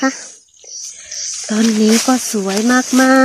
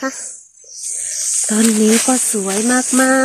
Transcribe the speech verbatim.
ตอนนี้ก็สวยมาก